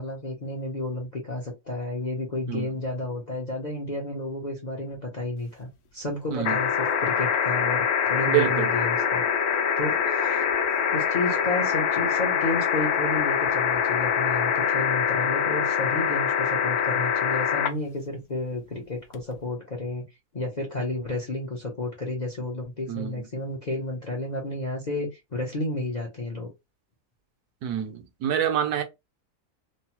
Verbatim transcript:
भाला फेंकने में भी ओलंपिक आ सकता है, ये भी कोई गेम हम्म ज़्यादा होता है। ज़्यादा इंडिया में लोगों को इस बारे में पता ही नहीं था, सबको पता हम्म है सिर्फ क्रिकेट का और थोड़े नॉर्मल बिल्कुल गेम्स का। तो इस चीज़ का सब चीज़ सब गेम्स को इक्वली लेके चलना चाहिए अपने यहाँ के खेल मंत्रालय को, और सभी गेम्स को सपोर्ट करना चाहिए। ऐसा नहीं है कि सिर्फ क्रिकेट को सपोर्ट करें या फिर खाली रेसलिंग को सपोर्ट करें। जैसे ओलंपिक्स में हम्म मैक्सिमम खेल मंत्रालय में अपने यहाँ से रेसलिंग में ही जाते हैं लोग। हम्म मेरा मानना है